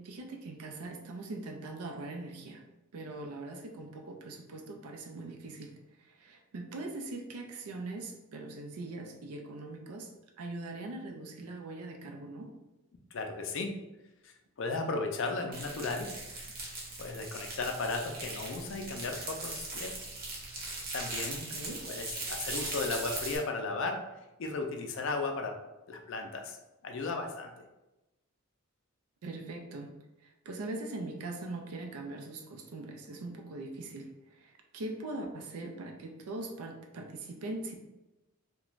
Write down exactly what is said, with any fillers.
Fíjate que en casa estamos intentando ahorrar energía, pero la verdad es que con poco presupuesto parece muy difícil. ¿Me puedes decir qué acciones, pero sencillas y económicas, ayudarían a reducir la huella de carbono? Claro que sí. Puedes aprovechar la luz natural, puedes desconectar aparatos que no usas y cambiar focos si quieres. También Ok. puedes hacer uso del agua fría para lavar y reutilizar agua para las plantas. Ayuda bastante. Perfecto. Pues a veces en mi casa no quieren cambiar sus costumbres, es un poco difícil. ¿Qué puedo hacer para que todos part- participen? Sí.